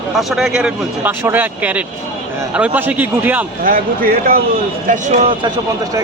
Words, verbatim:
পাঁচশো টাকা ক্যারেট বলছে। পাঁচশো টাকা ক্যারেট। আর ওই পাশে কি গুটি আম? হ্যাঁ গুটি, এটাও চারশো চারশো পঞ্চাশ টাকা।